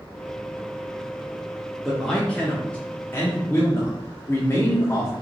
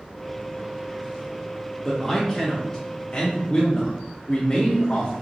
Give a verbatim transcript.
But I cannot and will not remain in office